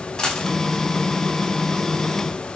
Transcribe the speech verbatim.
(no speech)